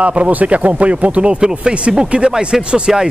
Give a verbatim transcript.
Para você que acompanha o Ponto Novo pelo Facebook e demais redes sociais.